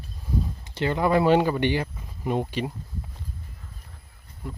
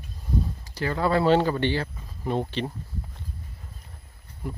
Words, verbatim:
เจียวลาบไม่เหมือนกับดีครับหนูกิน